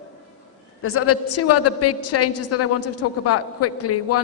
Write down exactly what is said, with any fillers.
There's other, two other big changes that I want to talk about quickly. One